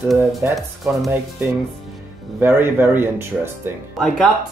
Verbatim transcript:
uh, that's gonna make things very, very interesting. I got